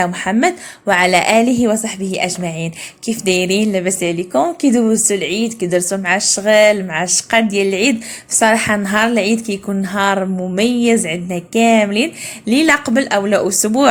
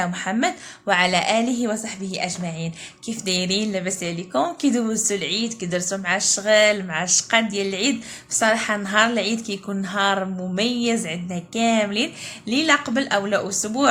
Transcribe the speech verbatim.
محمد وعلى آله وصحبه أجمعين. كيف دايرين؟ لاباس عليكم؟ كي دوزتوا العيد؟ كي درتوا مع الشغل مع الشقات ديال العيد؟ بصراحه نهار العيد كيكون نهار مميز عندنا كاملين، ليله قبل او لا اسبوع